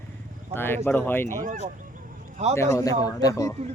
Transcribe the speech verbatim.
তা একবারও হয়নি। দেখো দেখো দেখো